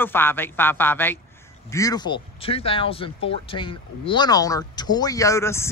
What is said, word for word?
five eight five five eight. Beautiful two thousand fourteen one owner Toyota